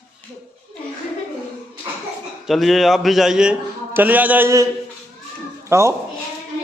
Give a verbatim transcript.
चलिए आप भी जाइए, चलिए आ जाइए, आओ।